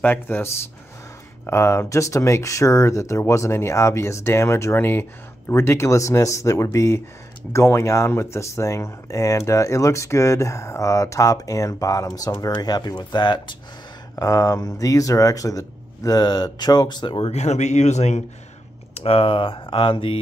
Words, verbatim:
inspect this uh, just to make sure that there wasn't any obvious damage or any ridiculousness that would be going on with this thing. And uh, it looks good uh, top and bottom, so I'm very happy with that. Um, these are actually the, the chokes that we're going to be using uh, on the